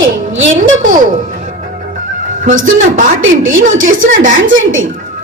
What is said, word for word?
ఎందుకు వస్తున్న పాట ఏంటి, నువ్వు చేస్తున్న డాన్స్ ఏంటి?